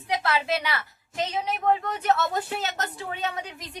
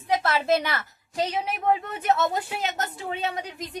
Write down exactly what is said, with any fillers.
বুঝতে পারবে না। সেই জন্যই বলবো যে অবশ্যই একবার স্টোরি আমাদের ভিজিট